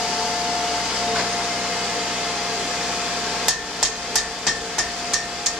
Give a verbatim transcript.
(no speech)